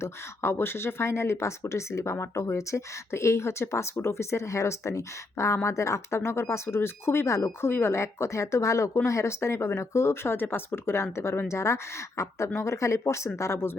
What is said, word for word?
লাগতো। অবশেষে ফাইনালি পাসপোর্টের স্লিপ আমারটা হয়েছে। তো এই হচ্ছে পাসপোর্ট অফিসের হেরস্তানি। আমাদের আফতাবনগর পাসপোর্ট অফিস খুবই ভালো, খুবই ভালো, এক কথা এত ভালো, কোনো হেরস্তানি পাবে না, খুব সহজে পাসপোর্ট করে আনতে পারবেন। যারা আফতাবনগর খালি পড়ছেন তারা বুঝবেন।